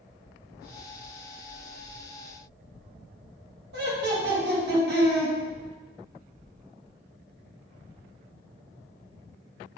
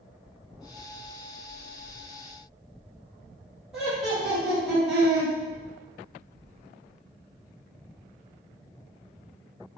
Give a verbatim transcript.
(no speech)